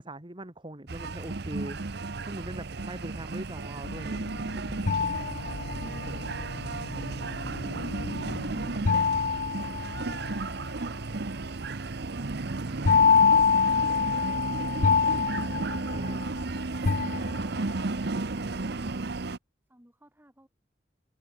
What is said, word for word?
ภาษาที่มั่นคงเนี่ยที่มันจะโอเคที่มันเป็นแบบไม่เป็นทางที่สองเราด้วยฟังดูเข้าท่าเพราะ